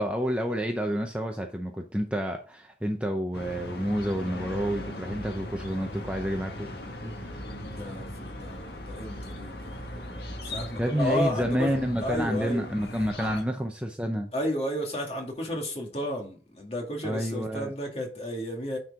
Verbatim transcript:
اول اول عيد قضيناه سوا ساعه لما كنت انت انت و- وموزه والنبراوي كنت رايحين تاكلوا كشري وانا قلت لكم عايز اجي معاكم. ده في ده ده امتى دي؟ ده ساعة ما يا كنا ابني عيد اه عند زمان كشري، لما كان ايوه عندنا ايوه لما كان لما كان عندنا خمستاشر سنه. ايوه ايوه ساعة عند كشري السلطان، ده كشري ايوه السلطان ده كانت اياميها.